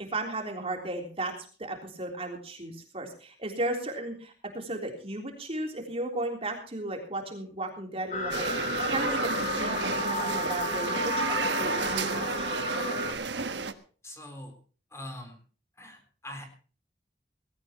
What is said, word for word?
if I'm having a hard day, that's the episode I would choose first. Is there a certain episode that you would choose if you were going back to like watching Walking Dead and you're like, I can't really get to sleep, I'm having a bad day. Which episode would you choose? So, um, I